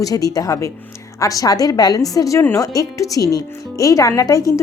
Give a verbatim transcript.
বুঝে দিতে হবে। আর স্বাদের ব্যালেন্সের জন্য একটু চিনি। এই রান্নাটাই কিন্তু